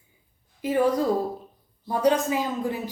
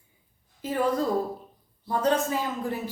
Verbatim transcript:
ఈరోజు మధుర స్నేహం గురించి